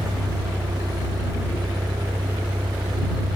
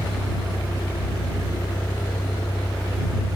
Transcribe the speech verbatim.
(no speech)